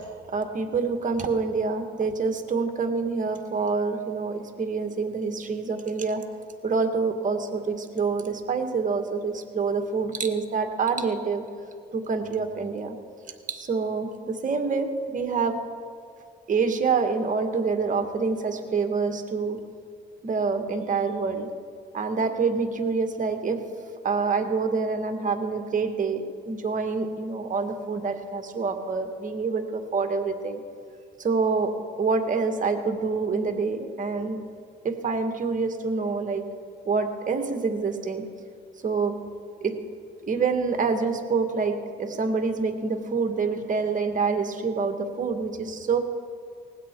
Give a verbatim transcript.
Uh, people who come to India, they just don't come in here for you know experiencing the histories of India, but also also to explore the spices, also to explore the food grains that are native to country of India. So the same way we have Asia in altogether offering such flavors to the entire world, and that made me curious. Like if uh, I go there and I'm having a great day, enjoying you know all the food that it has to offer, being able to afford everything. So what else I could do in the day, and if I am curious to know like what else is existing, so it even as you spoke, like if somebody is making the food, they will tell the entire history about the food, which is so